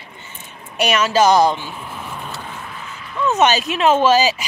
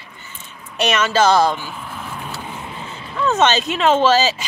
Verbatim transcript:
And um, I was like, you know what?